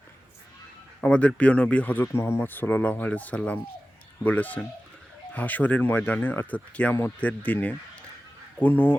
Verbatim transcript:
আমাদের প্রিয় নবী হযরত মুহাম্মদ সাল্লাল্লাহু আলাইহি সাল্লাম বলেছেন, হাসরের ময়দানে অর্থাৎ কিয়ামতের দিনে কোনো